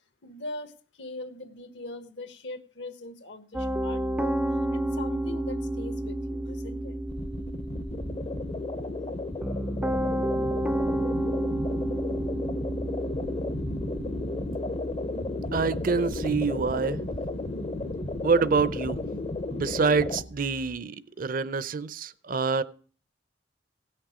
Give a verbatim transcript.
The scale, the details, the sheer presence of the artwork, it's something that stays with you, isn't it? I can see why. What about you? Besides the Renaissance art,